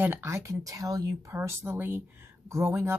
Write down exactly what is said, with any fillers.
And I can tell you personally, growing up